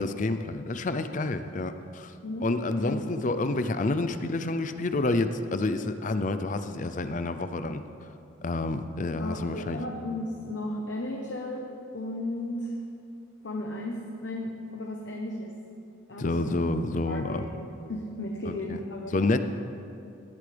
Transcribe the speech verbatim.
das Gameplay. Das ist schon echt geil, ja. Und ansonsten so irgendwelche anderen Spiele schon gespielt oder jetzt, also ist es, ah nein, du hast es erst seit einer Woche dann, ähm, äh, hast du wahrscheinlich. Und noch N H L und Formel eins, nein, aber was Ähnliches. So, so, so, äh, mitgegeben. Okay. So nett.